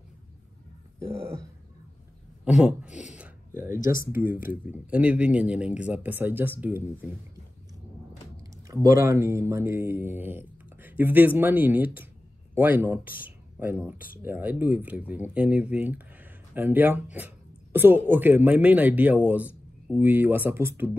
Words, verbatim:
Yeah. Yeah, I just do everything. Anything yenye inaingiza pesa, I just do anything. Bora ni money. If there's money in it, why not? Why not? Yeah, I do everything, anything. And yeah. So, okay, my main idea was we were supposed to do